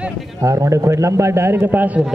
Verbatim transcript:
Harmonic quite lamba direct pass.